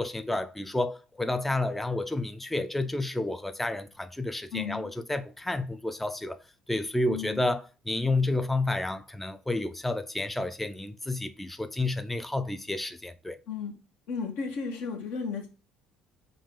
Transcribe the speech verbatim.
时间段，比如说回到家了，然后我就明确这就是我和家人团聚的时间，然后我就再不看工作消息了。对，所以我觉得您用这个方法，然后可能会有效的减少一些您自己，比如说精神内耗的一些时间，对。嗯嗯，对，确实是，我觉得你的